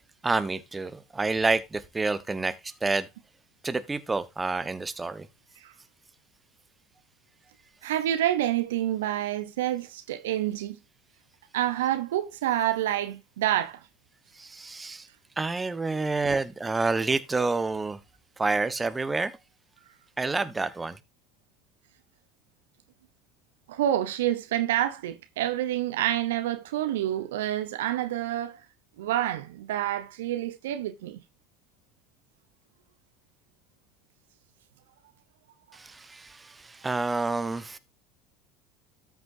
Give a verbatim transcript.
Ah, me too. I like the feel connected to the people uh, in the story. Have you read anything by Celeste Ng? Uh, her books are like that. I read uh, Little Fires Everywhere. I love that one. Oh, she is fantastic. Everything I Never Told You is another one that really stayed with me. Um,